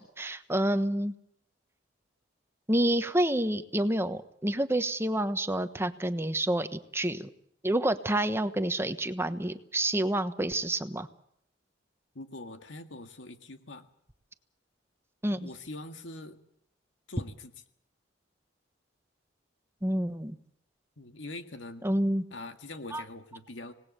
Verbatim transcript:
嗯，你会有没有？你会不会希望说他跟你说一句？如果他要跟你说一句话，你希望会是什么？如果他要跟我说一句话，嗯我希望是做你自己。嗯因为可能嗯啊、就像我讲的，我可能比较